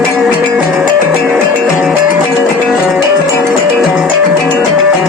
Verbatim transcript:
(no speech)